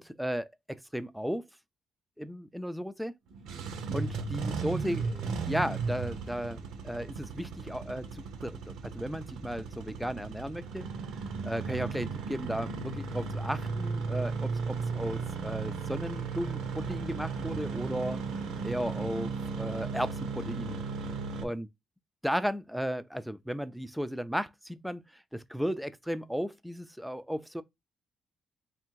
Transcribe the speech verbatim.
äh, extrem auf im in der Soße. Und die Soße, ja, da da, äh, ist es wichtig, au äh, zu also, wenn man sich mal so vegan ernähren möchte, äh, kann ich auch gleich Tipp geben, da wirklich drauf zu achten, äh, ob's ob's aus, äh, Sonnenblumenprotein gemacht wurde oder eher auf, äh, Erbsenprotein. Und daran äh, also, wenn man die Soße dann macht, sieht man, das quillt extrem auf, dieses au auf so